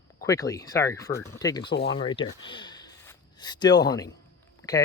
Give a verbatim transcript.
quickly. Sorry for taking so long right there. Still hunting.